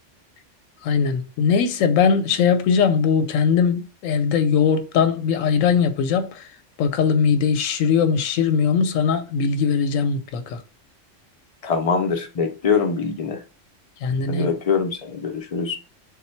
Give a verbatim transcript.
Aynen. Neyse ben şey yapacağım. Bu kendim evde yoğurttan bir ayran yapacağım. Bakalım mideyi şişiriyor mu şişirmiyor mu sana bilgi vereceğim mutlaka. Tamamdır. Bekliyorum bilgini. Hadi Kendine öpüyorum seni. Görüşürüz.